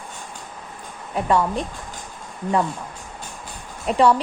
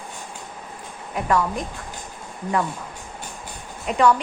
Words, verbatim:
atomic number. Atomic